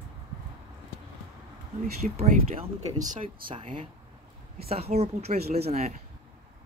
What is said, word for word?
At least you've braved it. I'm getting soaked out here. It's that horrible drizzle, isn't it?